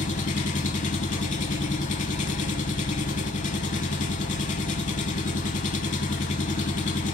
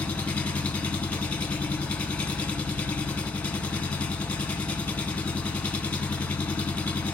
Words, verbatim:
(no speech)